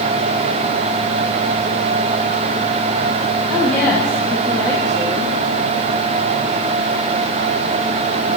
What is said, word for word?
Oh, yes, would you like to?